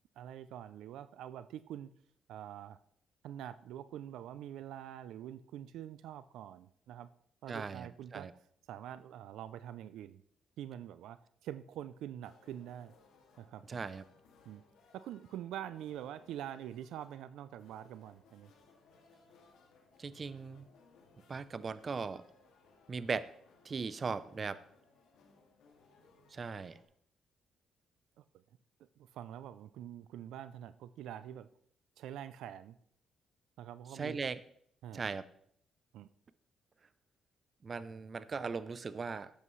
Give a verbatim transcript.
อะไรก่อน หรือว่าเอาแบบที่คุณ เอ่อ ถนัด หรือว่าคุณแบบว่ามีเวลา หรือคุณ คุณชื่นชอบก่อนนะครับ พอใช่สุดท้คายรับ ใชคุณก็่ สามารถ เอ่อ ลองไปทำอย่างอื่นที่มันแบบว่าเข้มข้นขึ้น หนักขึ้นได้นะครับใชผ่ม ครับ อืม แล้วคุณ คุณบ้านมีแบบว่ากีฬาอื่นที่ชอบไหมครับ? นอกจากบาสกับบอลอันนี้ จริง ๆ บาสกับบอล ก็มีแบดที่ชอบด้วยครับ ใช่ ฟังแล้วแบบคุณ คุณบ้านถนัดพวกกีฬาที่แบบใช้แรงแขนนะครับ เพราะวใ่ชา้มี แรง อา ใช่ครับ อืม มัน มันก็อารมณ์รู้สึกว่า